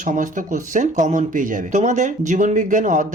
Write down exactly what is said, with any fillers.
সমস্ত question common পেয়ে যাবে। তোমাদের জীবন বিজ্ঞান অধ্যায়